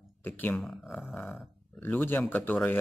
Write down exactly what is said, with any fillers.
таким э, людям, которые